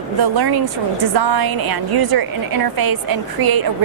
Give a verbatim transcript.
the learnings from design and user interface and create a